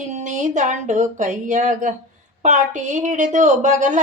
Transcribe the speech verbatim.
ಇನ್ನಿ ದಾಂಡು ಕೈಯಾಗ ಪಾಟಿ ಹಿಡಿದು ಬಗಲ